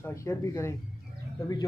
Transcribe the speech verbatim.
Share भी करें। अभी जो